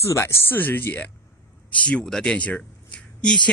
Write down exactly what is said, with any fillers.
四百四十节习武的电芯儿，一千。